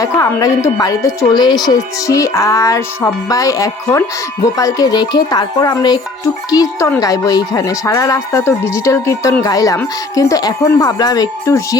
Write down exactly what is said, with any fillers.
দেখো আমরা কিন্তু বাড়িতে চলে এসেছি আর সবাই এখন গোপালকে রেখে তারপর আমরা একটু কীর্তন গাইবো। এইখানে সারা রাস্তা তো ডিজিটাল কীর্তন গাইলাম, কিন্তু এখন ভাবলাম একটু